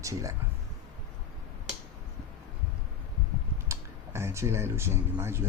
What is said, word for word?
ချိန်လိုက်ပါအဲချိန်လိုက်လို့ရှိရင်ဒီမှာ